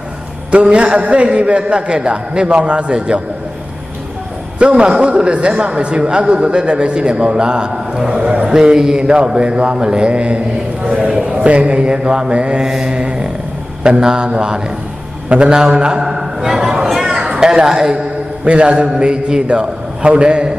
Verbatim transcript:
သူများအသက်ကြီးပဲတတ်ခဲ့တာနှစ်ပေါင်း၅၀ကျော်သူ့မှာကုသိုလ်တစ်စက်မှမရှိဘူးအကုသိုလ်သက်သက်ပဲရှိတယ်မဟုတ်လားသေရင်တော့ဘယ်သွားမလဲသေငရဲသွားမယ်တဏှာသွားတယ်မတဏှာဘူးလားအဲ့ဒါအဲ့မိသားစုမေးကြည့်တော့ဟုတ်တယ်